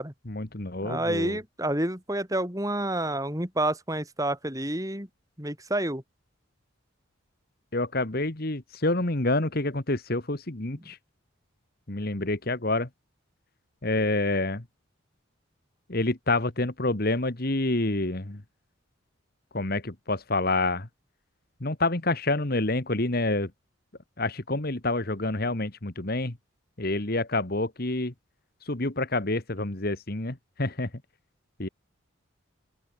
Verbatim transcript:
Muito Aí, novo. às vezes, foi até alguma, um impasse com a staff ali, meio que saiu. Eu acabei de, se eu não me engano, o que que aconteceu foi o seguinte, eu me lembrei aqui agora. É, ele tava tendo problema de, como é que eu posso falar? Não tava encaixando no elenco ali, né? Acho que como ele tava jogando realmente muito bem, ele acabou que subiu pra cabeça, vamos dizer assim, né?